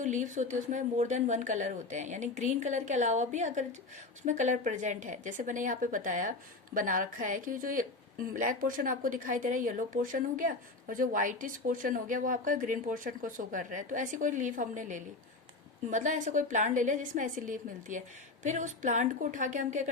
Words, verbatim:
जो लीव्स होती है उसमें मोर देन वन कलर होते हैं, यानी ग्रीन कलर के अलावा भी अगर उसमें कलर प्रेजेंट है, जैसे मैंने यहाँ पे बताया बना रखा है कि जो ये ब्लैक पोर्शन आपको दिखाई दे रहा है येलो पोर्शन हो गया और जो व्हाइटिश पोर्शन हो गया वो आपका ग्रीन पोर्शन को शो कर रहा है। तो ऐसी कोई लीफ हमने ले ली, मतलब ऐसा कोई प्लांट ले लिया जिसमें ऐसी लीफ मिलती है, फिर उस प्लांट को उठा के हम क्या